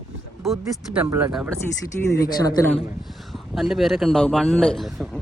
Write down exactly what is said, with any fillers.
Buddhist temple ആട്ടോ. അവിടെ C C T V നിരീക്ഷണത്തിലാണ്. എൻ്റെ പേരൊക്കെ ഉണ്ടാവും പണ്ട്.